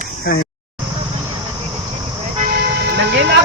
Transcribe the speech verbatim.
Lagyan